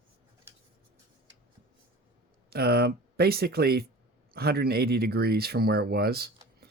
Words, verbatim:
Uh, basically one hundred eighty degrees from where it was.